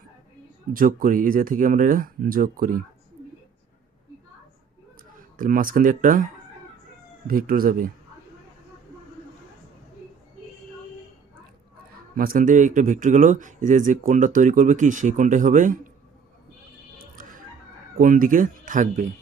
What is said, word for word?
যোগ করি, এই জায়গা থেকে আমরা এটা যোগ করি, তাহলে মাঝখান দিয়ে একটা ভেক্টর যাবে, মাঝখান দিয়ে একটা ভেক্টর গেল। এই যে যে কোণটা তৈরি করবে কি সেই কোণটাই হবে কোন দিকে থাকবে।